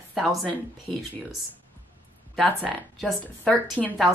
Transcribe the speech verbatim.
thousand page views. That's it, just thirteen thousand